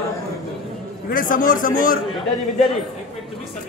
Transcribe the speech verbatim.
इकडे समोर समोर विद्यार्थी विद्यार्थी